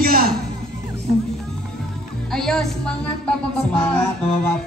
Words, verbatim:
Ayo semangat bapak-bapak. Semangat bapak-bapak.